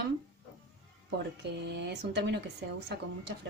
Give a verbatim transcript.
porque es un término que se usa con mucha frecuencia